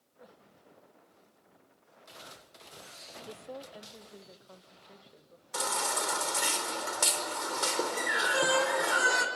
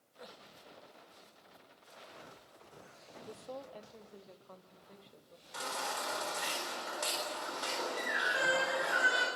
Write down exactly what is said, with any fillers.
The soul enters into contemplation before